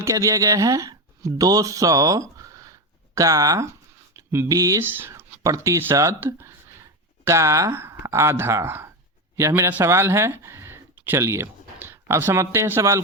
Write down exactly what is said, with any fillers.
क्या दिया गया है, दो सौ का बीस प्रतिशत का आधा, यह मेरा सवाल है। चलिए अब समझते हैं सवाल